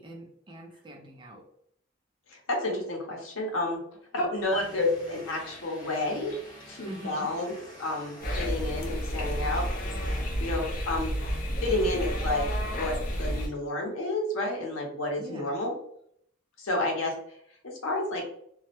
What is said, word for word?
and and standing out? That's an interesting question. Um, I don't know if there's an actual way to Mhm. balance, um, fitting in and standing out. You know, um, fitting in is, like, what the norm is, right? And, like, what is Yeah. normal. So I guess as far as, like